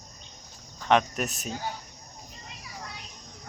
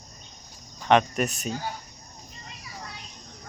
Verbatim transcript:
হাঁটতেছি।